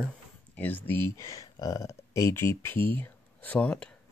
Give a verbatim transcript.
is the uh, A G P slot.